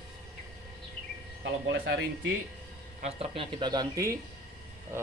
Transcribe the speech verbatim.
Kalau boleh saya rinci, hastrapnya kita ganti,